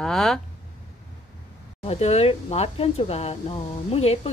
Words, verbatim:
다들 맛편주가 너무 예쁘게